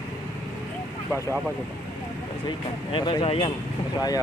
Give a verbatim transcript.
Bakso apa coba? Bakso ikan. Eh bakso ayam. Bakso ayam.